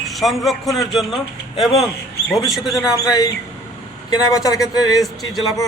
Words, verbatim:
সংরক্ষণের জন্য এবং ভবিষ্যতে যেন আমরা এই কেনা বেচার ক্ষেত্রে রেজিস্ট্রি জেলা